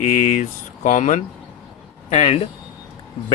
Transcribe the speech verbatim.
is common and